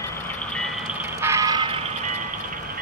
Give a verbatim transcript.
(no speech)